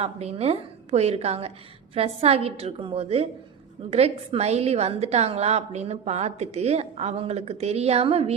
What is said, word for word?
அப்படின்னு போயிருக்காங்க. ஃப்ரெஷ் ஆகிட்டு இருக்கும்போது கிரெக் ஸ்மைலி வந்துட்டாங்களா அப்படின்னு பார்த்துட்டு அவங்களுக்கு தெரியாமல்